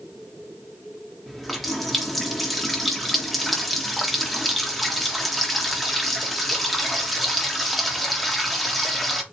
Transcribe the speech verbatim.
(no speech)